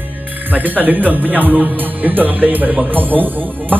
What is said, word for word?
và chúng ta đứng gần với nhau luôn, đứng gần âm ly và bật không hú, bắt